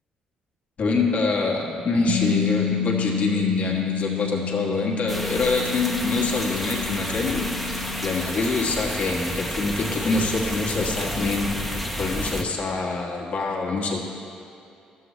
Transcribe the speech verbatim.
طب انت ماشي، البادجت دي من يعني متظبطة ان شاء الله. انت ايه رأيك ن- نوصل هناك في مكان؟ يعني نحجزه الساعة كام؟ انت بت- ممكن تكون الصبح نوصل الساعة اتنين، ولا نوصل الساعة أربعة، ولا نوصل